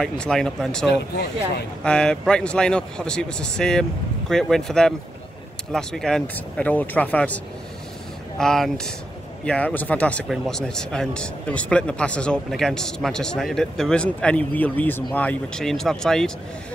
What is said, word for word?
Brighton's lineup then. So uh, Brighton's lineup, obviously it was the same. Great win for them last weekend at Old Trafford, and yeah, it was a fantastic win, wasn't it? And they were splitting the passes open against Manchester United. There isn't any real reason why you would change that side.